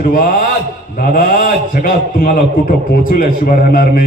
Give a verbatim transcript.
दादा जगात तुम्हाला कुठं पोहोचवल्याशिवाय राहणार नाही।